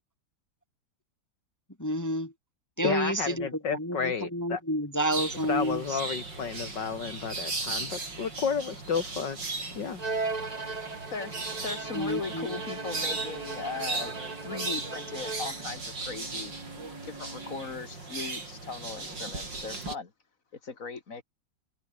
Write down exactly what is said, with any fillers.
hmm They Yeah, only I used to had do it in the fifth grade, xylophone that, and the but I was xylophones. already playing the violin by that time. But the recorder was still fun. Yeah. There's there's some really cool hmm people making uh, three D printed all kinds of crazy different recorders, flutes, tonal instruments. They're fun. It's a great mix.